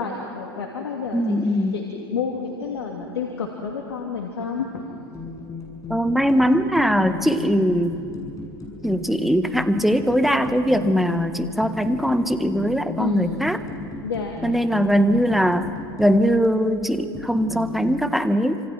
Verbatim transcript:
rồi, và có bao giờ chị chị chị buông những cái lời mà tiêu cực đối với con mình không? Ờ, may mắn là chị thì chị hạn chế tối đa cái việc mà chị so sánh con chị với lại con người khác, Dạ. cho nên là gần như là gần như chị không so sánh các bạn ấy.